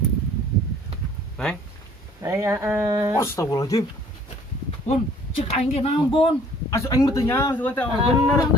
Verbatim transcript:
Neng. Eh, uh, astagfirullahaladzim. Bon, cek aing ge naon, Bon? Asup aing mah teu nyaho, teh bener.